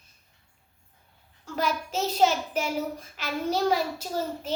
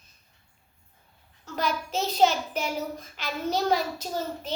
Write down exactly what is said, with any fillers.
భక్తి శ్రద్ధలు అన్నీ మంచిగా ఉంటే